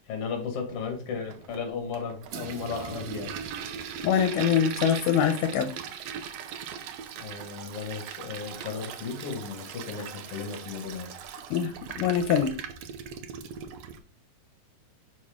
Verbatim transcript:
يعني انا اتبسطت لما عرفت فعلا اول مره اول مره اقرب يعني. وانا كمان اتشرفت بمعرفتك قوي. وانا اتشرفت بيكي ومبسوط انك هتكلمنا في الموضوع ده. وانا كمان.